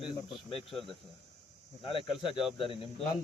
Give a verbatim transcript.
Please make sure that ನಾಳೆ ಕೆಲಸ ಜವಾಬ್ದಾರಿ ನಿಮ್ದು.